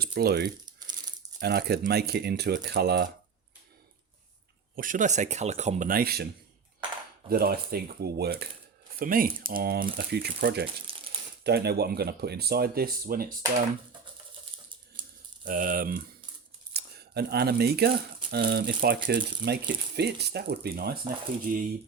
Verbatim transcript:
blue, and I could make it into a colour, or should I say colour combination, that I think will work for me on a future project. Don't know what I'm going to put inside this when it's done. Um, an Anamega, um, if I could make it fit, that would be nice. An F P G